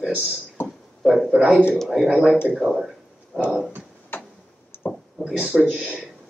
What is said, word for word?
this, but but I do. I, I like the color. Uh, okay, switch.